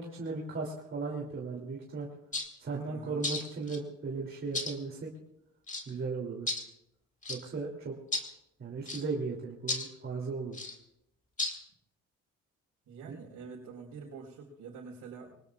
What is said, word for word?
içinde bir kask falan yapıyorlar. Büyük ihtimal senden korumak için de böyle bir şey yapabilsek güzel olurdu. Yoksa çok yani üst düzey bir yetenek. Bu fazla olur. Yani evet ama bir boşluk ya da mesela